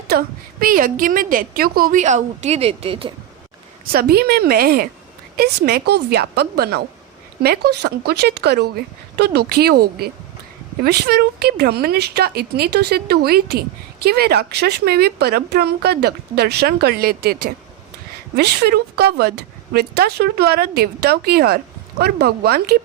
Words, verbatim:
वे यज्ञ में दैत्यों को भी आहुति देते थे। सभी में मैं है, इस मैं को व्यापक बनाओ। मैं को संकुचित करोगे तो दुखी होगे। विश्वरूप की ब्रह्मनिष्ठा इतनी तो सिद्ध हुई थी कि वे राक्षस में भी परब्रह्म का दर्शन कर लेते थे। विश्वरूप का वध वृत्तासुर द्वारा देवताओं की हार और भगवान की